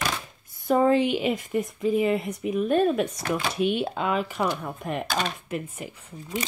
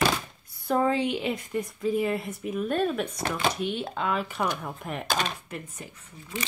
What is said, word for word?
Sorry if this video has been a little bit snotty. I can't help it. I've been sick for weeks